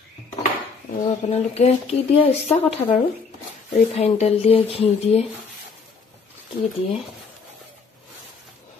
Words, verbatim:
আপোনালোকে কি দিয়ে ইচ্ছা কথা বাৰু ৰিফাইন তেল দিয়ে ঘি দিয়ে কি দিয়ে